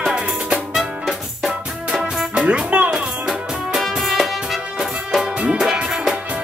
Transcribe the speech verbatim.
Yeah, man.